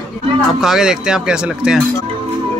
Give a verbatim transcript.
अब खा के देखते हैं आप कैसे लगते हैं।